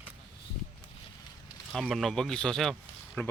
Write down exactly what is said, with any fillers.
આંબરનો બગીચો છે.